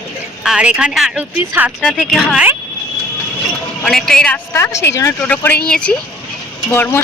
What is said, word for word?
আর এখানে আরতি সাতটা থেকে হয়, অনেকটাই রাস্তা, সেই জন্য টোটো করে নিয়েছি। বর্ম